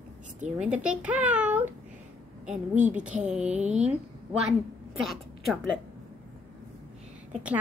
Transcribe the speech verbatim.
still in the big cloud, and we became one fat droplet. The cloud